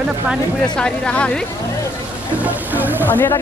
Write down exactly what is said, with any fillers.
पानी पुरै सारिरह है अनि